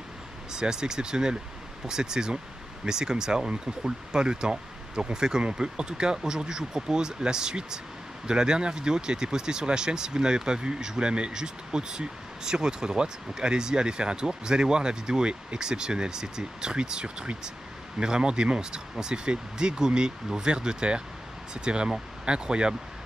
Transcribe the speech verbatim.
C'est assez exceptionnel pour cette saison, mais c'est comme ça, on ne contrôle pas le temps, donc on fait comme on peut. En tout cas, aujourd'hui, je vous propose la suite de la dernière vidéo qui a été postée sur la chaîne. Si vous ne l'avez pas vue, je vous la mets juste au-dessus sur votre droite. Donc allez-y, allez faire un tour. Vous allez voir, la vidéo est exceptionnelle. C'était truite sur truite, mais vraiment des monstres. On s'est fait dégommer nos vers de terre. C'était vraiment incroyable.